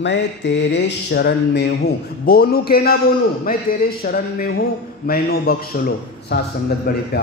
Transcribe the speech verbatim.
मैं तेरे शरण में हूँ, बोलूँ के ना बोलूँ, मैं तेरे शरण में हूँ, मैनू बख्श लो। साथ संगत बड़े प्यार